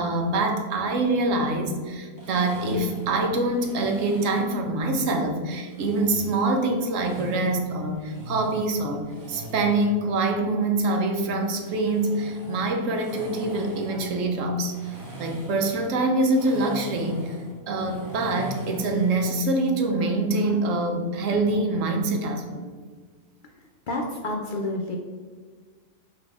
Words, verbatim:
Uh, but I realized that if I don't allocate time for myself, even small things like rest or hobbies or spending quiet moments away from screens, my productivity will eventually drops. Like personal time isn't a luxury, uh, but it's a necessary to maintain a healthy mindset as well. That's absolutely